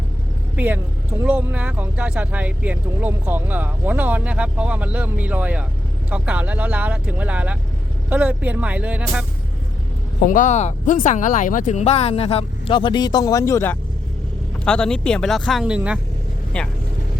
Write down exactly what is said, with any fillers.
เปลี่ยนถุงลมนะของเจ้าชาไทยเปลี่ยนถุงลมของหัวนอนนะครับเพราะว่ามันเริ่มมีรอยเก่าๆแล้วล้าๆแล้วถึงเวลาแล้วก็เลยเปลี่ยนใหม่เลยนะครับผมก็เพิ่งสั่งอะไหล่มาถึงบ้านนะครับก็พอดีตรงวันหยุดอ่ะเอาตอนนี้เปลี่ยนไปแล้วข้างหนึ่งนะเนี่ย